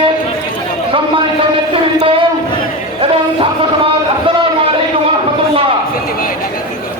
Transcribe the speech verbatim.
সম্মানিত নেতৃবৃন্দ এবং ছাত্র সমাজ, আসসালামু আলাইকুম ওয়া রাহমাতুল্লাহ।